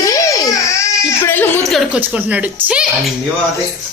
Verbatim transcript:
ఇప్పుడెళ్ళి మూతి కడుక్కొచ్చుకుంటున్నాడు.